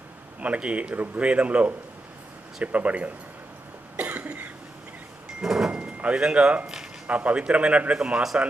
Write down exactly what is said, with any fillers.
మనకి ఋగ్వేదంలో చెప్పబడి ఉంది. ఆ విధంగా ఆ పవిత్రమైనటువంటి మాసాన్ని